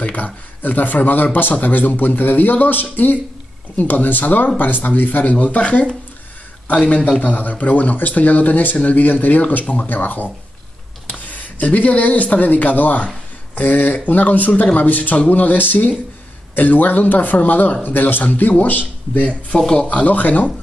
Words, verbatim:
P K. El transformador pasa a través de un puente de diodos y un condensador para estabilizar el voltaje, alimenta el taladro. Pero bueno, esto ya lo tenéis en el vídeo anterior que os pongo aquí abajo. El vídeo de hoy está dedicado a eh, una consulta que me habéis hecho alguno de si en lugar de un transformador de los antiguos de foco halógeno,